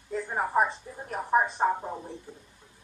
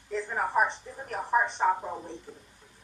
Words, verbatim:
There's been a heart, there's going to be a heart chakra awakening.